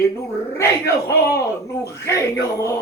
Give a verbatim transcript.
no reino, no reino.